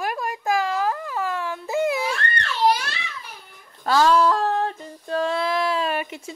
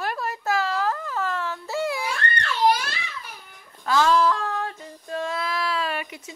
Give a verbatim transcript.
아이고 했다. 안 돼. 아 진짜 기침.